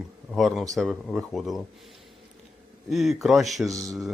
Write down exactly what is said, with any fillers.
гарно все виходило. І краще з